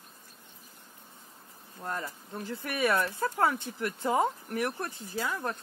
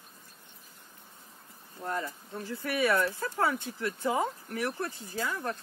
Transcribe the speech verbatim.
Voilà, donc je fais, euh, ça prend un petit peu de temps, mais au quotidien, votre